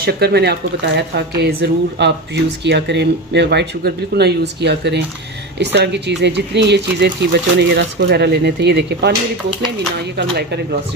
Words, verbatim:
शक्कर मैंने आपको बताया था कि ज़रूर आप यूज़ किया करें, वाइट शुगर बिल्कुल ना यूज़ किया करें। इस तरह की चीज़ें, जितनी ये चीज़ें थी, बच्चों ने ये रस्क वगैरह लेने थे, ये देखिए पानी वाली बोतलें भी ना, ये कल लाइकर ग्रॉसरी